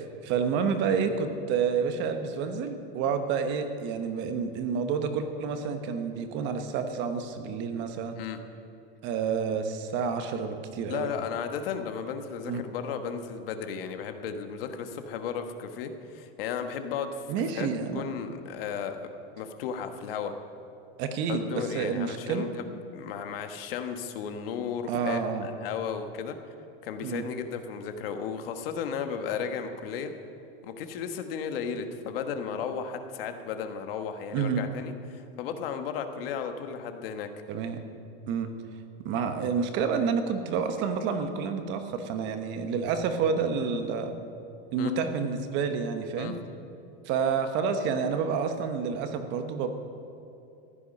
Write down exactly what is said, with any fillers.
فالمهم بقى ايه، كنت آه، يا باشا البس وانزل واقعد بقى ايه يعني، بقى الم- الموضوع ده كله مثلا كان بيكون على الساعة تسعة ونص بالليل مثلا، امم آه الساعة عشرة بالكتير لا قوي. لا، انا عاده لما بنزل اذاكر مم. بره بنزل بدري، يعني بحب المذاكره الصبح بره في كافيه. يعني انا بحب اقعد في كافيهات ماشي يعني. تكون آه، مفتوحه في الهواء اكيد outdoor، بس يعني علشان المشكلة. انت مع مع الشمس والنور فاهم، مع اه. الهواء وكده. كان بيساعدني مم. جدا في المذاكره، وخاصه ان انا ببقى راجع من الكليه وما كانتش لسه الدنيا ليلت، فبدل ما اروح حتى ساعات، بدل ما اروح يعني وارجع مم. تاني، فبطلع من بره على الكليه على طول لحد هناك. تمام. مم. مع المشكلة بقى ان انا كنت بقى اصلا بطلع من الكلية متأخر، فانا يعني للأسف هو ده ال- المتاح امم بالنسبة لي يعني، فاهم. فخلاص يعني انا ببقى اصلا للأسف برضو